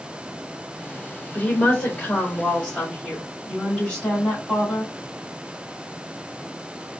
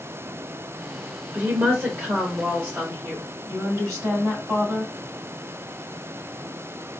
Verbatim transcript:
But he mustn't come whilst I'm here. You understand that, Father?